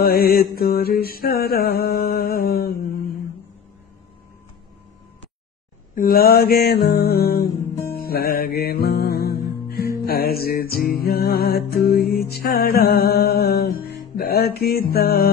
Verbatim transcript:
তোর সারা লাগে না লাগে না আজ জিয়া তুই ছাড়া ডাকিতা